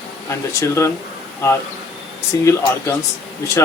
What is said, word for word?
and the children are single organs which are